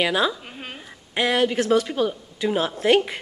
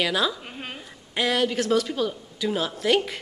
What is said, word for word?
Anna, mm-hmm. and because most people do not think